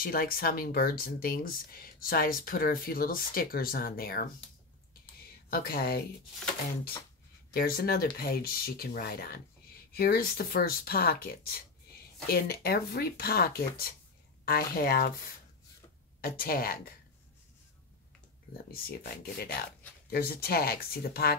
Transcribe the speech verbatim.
She likes hummingbirds and things. So I just put her a few little stickers on there. Okay, and there's another page she can write on. Here is the first pocket. In every pocket, I have a tag. Let me see if I can get it out. There's a tag. See the pocket?